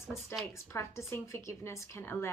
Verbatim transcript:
mistakes, practicing forgiveness can allow